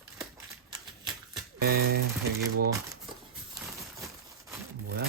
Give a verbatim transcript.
네, 여기 뭐 뭐야?